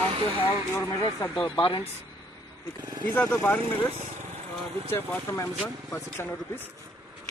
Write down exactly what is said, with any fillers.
And to have your mirrors at the bar ends. These are the bar end mirrors uh, which I bought from Amazon for six hundred rupees.